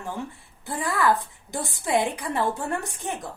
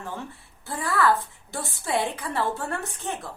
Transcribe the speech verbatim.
Praw do sfery kanału panamskiego.